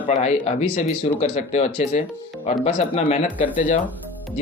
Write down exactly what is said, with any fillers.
पढ़ाई अभी से भी शुरू कर सकते हो अच्छे से, और बस अपना मेहनत करते जाओ।